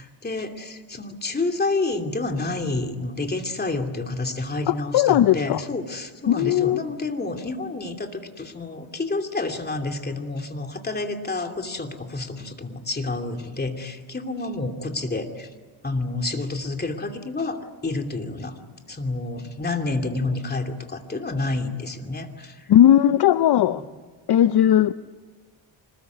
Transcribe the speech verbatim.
で、その駐在員ではないので、現地採用という形で入りあ、そう直したので、なんですか。そう、そううなんですよ。なのーん。で、もう日本にいた時とその企業自体は一緒なんですけども、その働いてたポジションとかポストもちょっともう違うので、基本はもうこっちで、あの、仕事続ける限りはいるというような、その、何年で日本に帰るとかっていうのはないんですよね。うーん、じゃあもう、永住